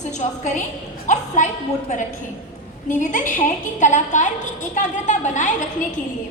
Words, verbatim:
Switch off करें और flight mode पर रखें। निवेदन है कि कलाकार की एकाग्रता बनाए रखने के लिए